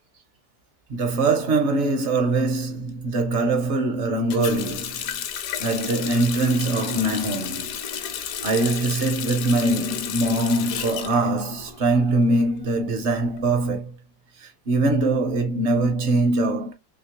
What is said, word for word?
The first memory is always the colorful rangoli at the entrance of my home. I used to sit with my mom for hours trying to make the design perfect, even though it never changed out.